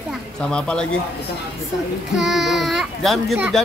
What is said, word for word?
Sama apa lagi? Suka. Jangan gitu, jangan.